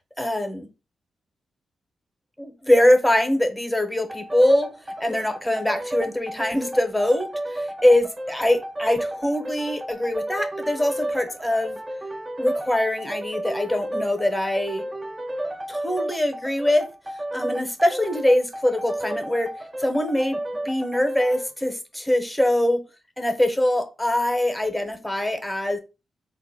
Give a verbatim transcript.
Um verifying that these are real people and they're not coming back two and three times to vote is I I totally agree with that, but there's also parts of requiring I D that I don't know that I totally agree with, um, and especially in today's political climate where someone may be nervous to s to show an official, "I identify as"